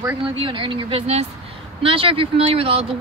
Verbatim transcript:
working with you and earning your business. I'm not sure if you're familiar with all the